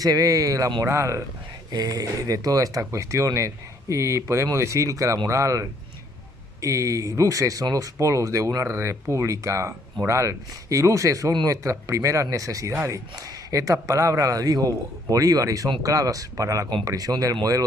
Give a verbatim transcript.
Se ve la moral eh, de todas estas cuestiones y podemos decir que la moral y luces son los polos de una república moral y luces son nuestras primeras necesidades. Estas palabras las dijo Bolívar y son claves para la comprensión del modelo